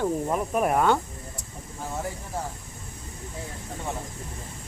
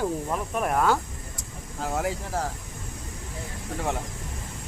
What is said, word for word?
వల వస్తాయా? వల వేసినదా?